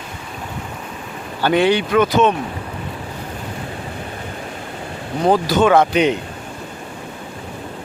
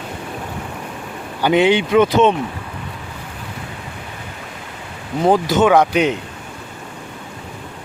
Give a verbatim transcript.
আমি এই প্রথম মধ্যরাতে